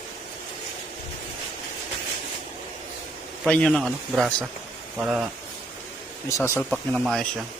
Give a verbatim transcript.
Fry nyo ng ano, grasa para isasalpak nyo na maayos siya.